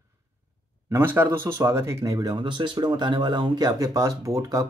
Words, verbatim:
नमस्कार दोस्तों, स्वागत है एक नई वीडियो में। दोस्तों इस वीडियो में बताने वाला हूं कि आपके पास बोट का